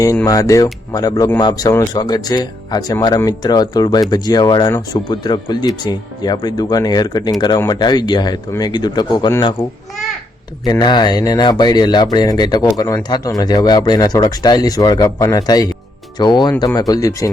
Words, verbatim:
મહાદેવ, મારા બ્લોગમાં આપ સૌનું સ્વાગત છે। આ છે મારા મિત્ર અતુલભાઈ ભજીયાવાળાનો સુપુત્ર કુલદીપસિંહ, જે આપણી દુકાને હેર કટિંગ કરાવવા માટે આવી ગયા છે। તો મેં કીધું ટકો કરી નાખું, તો કે ના, એને ના પાડી, એટલે આપણે એને કંઈ ટકો કરવાનું થતો નથી। હવે આપણે એના થોડાક સ્ટાઇલિશ વાળ કાપવાના થાય। જોવો ને તમે કુલદીપસિંહ